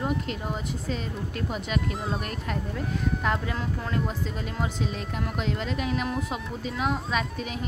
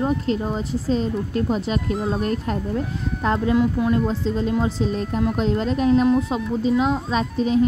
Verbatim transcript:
क्षीर अच्छी से रुटी भजा क्षीर लगे खाईदे। तापर मुझे पुणी बसीगली मोर सिलाई कम कर कहीं सब दिन राति